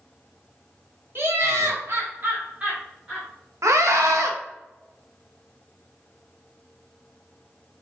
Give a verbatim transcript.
(no speech)